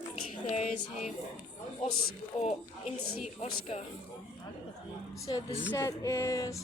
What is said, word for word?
There is a Os or Incy Oscar. So the set is